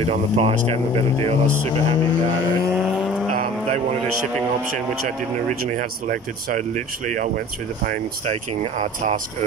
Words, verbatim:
On the price, gave them a better deal. I was super happy about it. Um, they wanted a shipping option, which I didn't originally have selected, so literally I went through the painstaking uh, task of